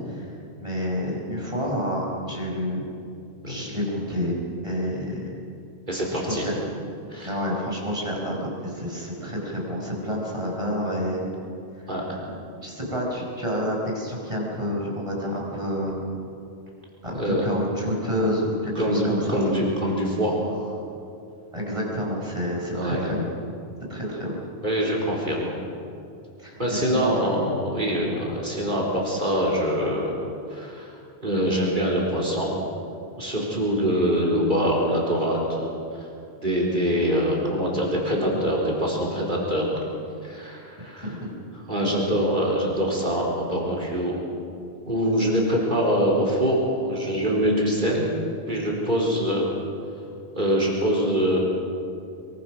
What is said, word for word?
Mais une fois, j'ai eu je l'ai goûté et Et c'est franchement, je parti. l'ai ah ouais, franchement, je l'ai adopté. C'est c'est très, très bon. C'est plein de saveurs et Ouais. je sais pas, tu, tu as la texture qui est un peu, on va dire, un peu, un peu Euh, caoutchouteuse ou quelque chose comme, comme ça. comme du, comme du foie. Exactement, c'est c'est très, très Ouais. bon. C'est très, très bon. Oui, je confirme. Mais Et sinon, sinon, oui, euh, sinon, à part ça, je, euh, j'aime bien le poisson, surtout le, le bar, la dorade, des, des, euh, comment dire, des prédateurs, des poissons prédateurs. Ah, j'adore, euh, j'adore ça au barbecue. Ou je les prépare euh, au four, je, je mets du sel, puis je pose, euh, euh, je pose euh,